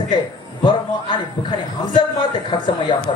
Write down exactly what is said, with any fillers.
बरमो आणि बुखारी हमजक माते खक्सम या